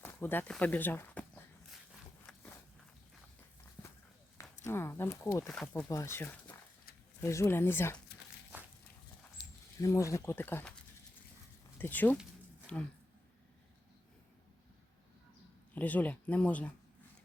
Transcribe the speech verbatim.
Куда ты побежал? А, там котика побачив. Жуля, нельзя. Не можна котика. Ти чув? Рижуля, не можна.